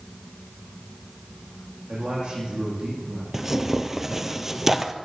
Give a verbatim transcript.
And while she drew a deep breath,